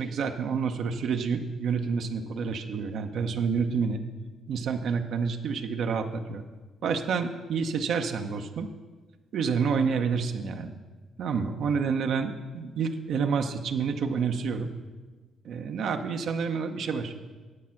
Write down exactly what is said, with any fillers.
Zaten ondan sonra süreci yönetilmesini kolaylaştırıyor. Yani personel yönetimini, insan kaynaklarını ciddi bir şekilde rahatlatıyor. Baştan iyi seçersen dostum, üzerine oynayabilirsin yani. Tamam mı? O nedenle ben ilk eleman seçimini çok önemsiyorum. Ee, ne yapayım? İnsanların işe baş.